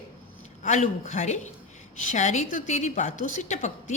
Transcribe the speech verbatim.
आलू बुखारे, शायरी तो तेरी बातों से टपकती